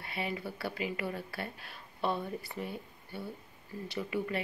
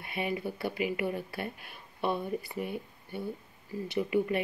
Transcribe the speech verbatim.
hand work का print हो रखा है और इसमें जो ट्यूबलाइट